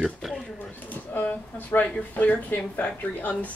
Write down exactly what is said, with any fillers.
Hold your horses. Uh, that's right, your Fleer came factory unseen.